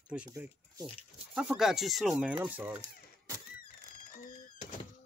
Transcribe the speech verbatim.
Push it back. Oh, I forgot you slow, man. I'm sorry.